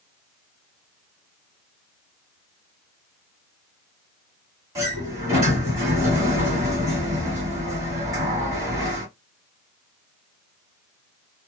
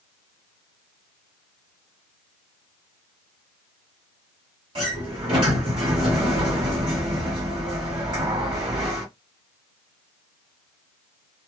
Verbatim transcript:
(no speech)